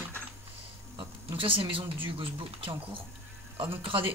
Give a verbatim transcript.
Hop. Donc ça c'est la maison du Gosbo qui est en cours. Alors, donc regardez,